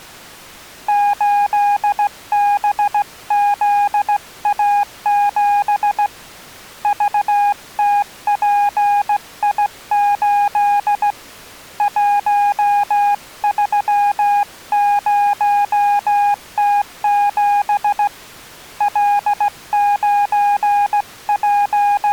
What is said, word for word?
(no speech)